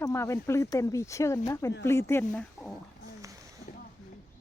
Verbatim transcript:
ต้องมาเป็นปลื้อเต้นวีเชิญนะเป็นปลื้อเต้นนะโอ้